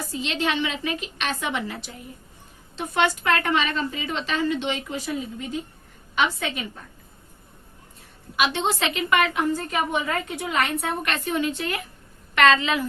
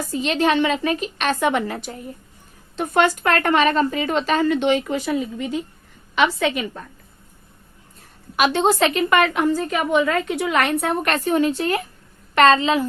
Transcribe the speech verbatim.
ये ध्यान में रखना है कि ऐसा बनना चाहिए। तो फर्स्ट पार्ट हमारा कंप्लीट होता है, हमने दो इक्वेशन लिख भी दी। अब सेकेंड पार्ट, अब देखो सेकेंड पार्ट हमसे क्या बोल रहा है कि जो लाइंस है वो कैसी होनी चाहिए, पैरेलल